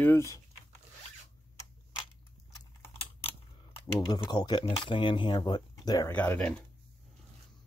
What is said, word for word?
use. A little difficult getting this thing in here, but there, I got it in.